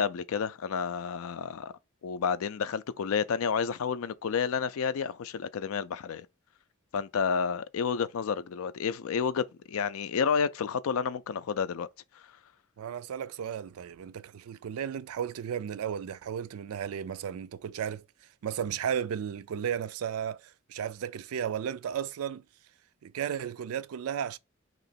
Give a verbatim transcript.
قبل كده انا، وبعدين دخلت كلية تانية وعايز احول من الكلية اللي انا فيها دي اخش الأكاديمية البحرية. فانت ايه وجهة نظرك دلوقتي؟ ايه ايه وجهة يعني ايه رأيك في الخطوة اللي انا ممكن اخدها دلوقتي؟ انا اسالك سؤال. طيب انت ك- الكليه اللي انت حاولت فيها من الاول دي حاولت منها ليه؟ مثلا انت كنتش عارف، مثلا مش حابب الكليه نفسها، مش عارف تذاكر فيها، ولا انت اصلا كاره الكليات كلها عشان